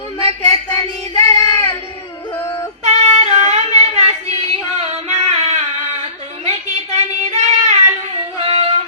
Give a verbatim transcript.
तुम कितनी दयालु हो, तारों में बसी हो माँ, तुम कितनी दयालु हो।